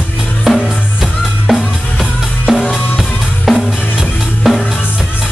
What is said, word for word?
(no speech)